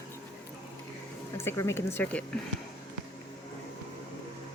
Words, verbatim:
Looks like we're making the circuit.